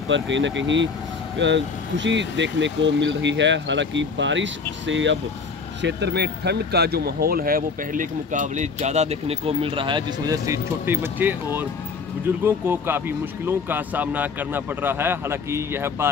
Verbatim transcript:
पर कहीं ना कहीं खुशी देखने को मिल रही है। हालांकि बारिश से अब क्षेत्र में ठंड का जो माहौल है वो पहले के मुकाबले ज़्यादा देखने को मिल रहा है, जिस वजह से छोटे बच्चे और बुजुर्गों को काफ़ी मुश्किलों का सामना करना पड़ रहा है। हालांकि यह